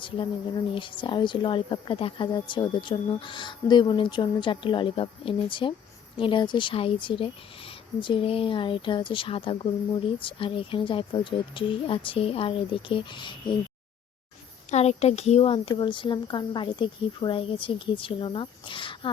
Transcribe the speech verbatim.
ছিলাম এই জন্য নিয়ে এসেছে। আর ওই যে ললিপপটা দেখা যাচ্ছে, ওদের জন্য দুই বোনের জন্য চারটে ললিপপ এনেছে। এটা হচ্ছে শাহি জিরে জিরে আর এটা হচ্ছে সাদা গোলমরিচ, আর এখানে জায়ফল জয়িত্রী আছে। আর এদিকে আর একটা ঘিও আনতে বলছিলাম, কারণ বাড়িতে ঘি ফুরাই গেছে, ঘি ছিল না।